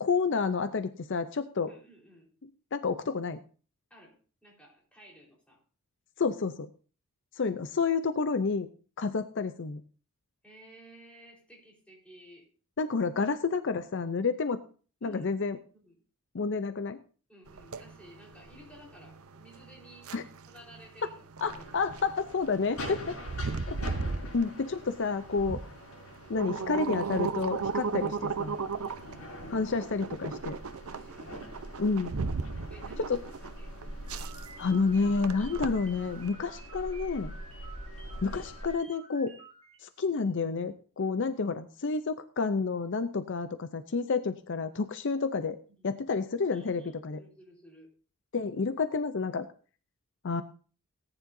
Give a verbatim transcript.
コーナーのあたりってさ、ちょっと、うんうんうん。なんか置くとこない？ある。なんかタイルのさ。そうそうそう。そういうの。そういうところに飾ったりするの。えー、素敵素敵。なんかほら、ガラスだからさ、濡れても、なんか全然うん。問題なくない？うんうん。だし、なんかイルカだから、水辺に飾られてるとああ、そうだね。うん。で、ちょっとさ、こう、何、光に当たると光ったりしてさ、反射したりとかして。うん。え、ちょっと、何が好き？あのね、なんだろうね、昔からね、昔からね、こう、好きなんだよね。こう、なんてほら、水族館のなんとかとかさ、小さい時から特集とかでやってたりするじゃん、テレビとかで。するするする。で、イルカってまずなんか、あ